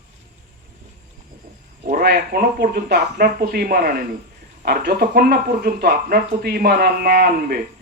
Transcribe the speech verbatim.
ওরা এখনো পর্যন্ত আপনার প্রতি ঈমান আনেনি, আর যতক্ষণ না পর্যন্ত আপনার প্রতি ঈমান না আনবে